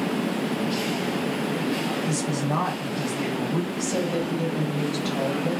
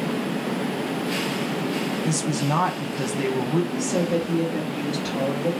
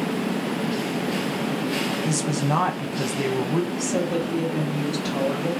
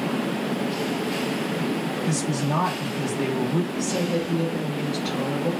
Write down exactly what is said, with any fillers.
This was not because they were would. So that the other used toilet